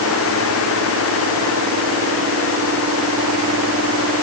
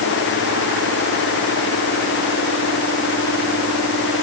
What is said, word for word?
(no speech)